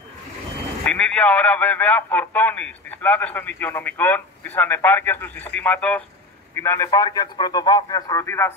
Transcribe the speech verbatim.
Την ίδια ώρα βέβαια φορτώνει στις πλάτες των υγειονομικών τις ανεπάρκειες του συστήματος, την ανεπάρκεια της πρωτοβάθμιας φροντίδας